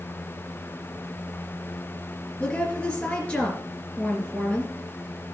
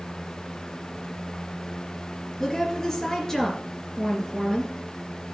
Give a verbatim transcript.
Look out for the side jump, warned the foreman.